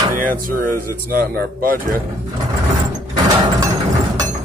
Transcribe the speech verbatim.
The answer is it's not in our budget.